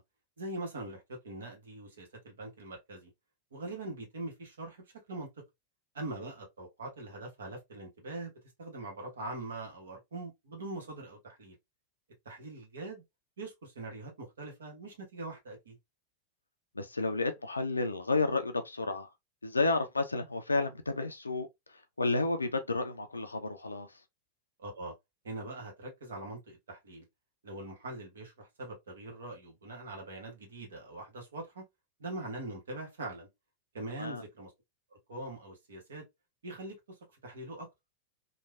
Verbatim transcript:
زي مثلا الاحتياطي النقدي وسياسات البنك المركزي، وغالبا بيتم فيه الشرح بشكل منطقي. أما بقى التوقعات اللي هدفها لفت الانتباه بتستخدم عبارات عامة أو أرقام بدون مصادر أو تحليل. التحليل الجاد بيذكر سيناريوهات مختلفة مش نتيجة واحدة أكيد. بس لو لقيت محلل غير رأيه ده بسرعة، إزاي أعرف مثلا هو فعلا بيتابع السوق ولا هو بيبدل رأيه مع كل خبر وخلاص؟ آه، هنا بقى هتركز على منطق التحليل. لو المحلل بيشرح سبب تغيير رأيه بناء على بيانات جديدة أو أحداث واضحة، ده معناه إنه متابع فعلا. كمان تمام. ذكر مصادر الأرقام أو السياسات بيخليك تثق في تحليله أكتر.